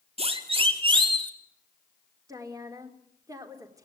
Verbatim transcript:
Diana, that was a